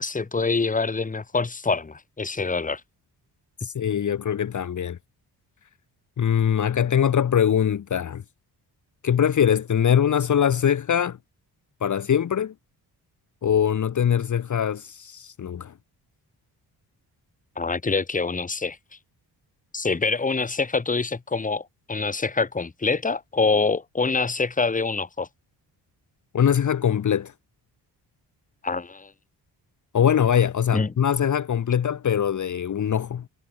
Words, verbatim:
se puede llevar de mejor forma ese dolor. Sí, yo creo que también. Mm, acá tengo otra pregunta. ¿Qué prefieres, tener una sola ceja para siempre o no tener cejas nunca? Ah, creo que una ceja. Sí, pero una ceja, tú dices como una ceja completa o una ceja de un ojo. Una ceja completa. Ah, O bueno, vaya, o sea, mm, una ceja completa pero de un ojo.